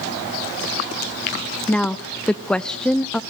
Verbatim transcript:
Now, the question of